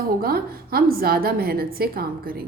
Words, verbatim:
होगा, हम ज़्यादा मेहनत से काम करेंगे।